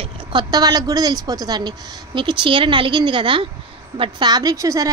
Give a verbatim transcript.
కొత్త వాళ్ళకి కూడా తెలిసిపోతుందండి. మీకు చీర నలిగింది కదా, బట్ ఫ్యాబ్రిక్ చూసారా